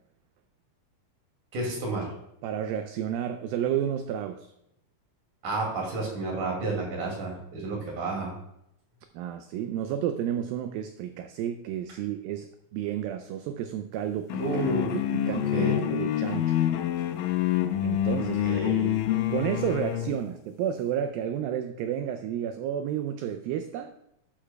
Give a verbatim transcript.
¿Qué es tomar? para reaccionar, o sea, luego de unos tragos. Ah, parce, las comidas rápidas, la grasa, eso es lo que baja. Ah, sí. Nosotros tenemos uno que es fricasé, que sí es bien grasoso, que es un caldo picante de chancho. Entonces, eh, con eso reaccionas. Te puedo asegurar que alguna vez que vengas y digas, oh, me he ido mucho de fiesta,